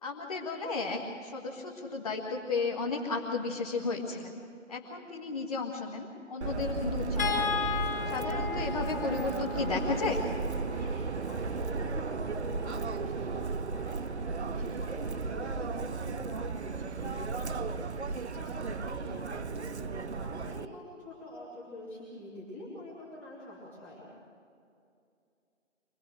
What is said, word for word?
আমাদের দলে এক সদস্য ছোট দায়িত্ব পেয়ে অনেক আত্মবিশ্বাসী হয়েছিলেন। এখন তিনি নিজে অংশ নেন, অন্যদেরও কিন্তু উৎসাহ পান। সাধারণত এভাবে পরিবর্তন কি দেখা যায়? ছোট ছোট অর্জনগুলো স্বীকৃতি দিলে পরিবর্তন আরো সহজ হয়।